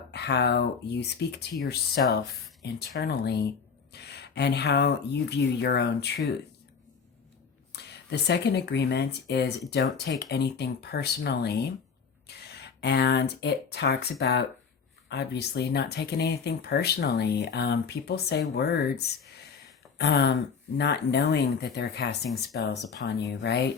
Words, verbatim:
how you speak to yourself internally and how you view your own truth. The second agreement is don't take anything personally. And it talks about, obviously, not taking anything personally. Um, people say words um, not knowing that they're casting spells upon you, right?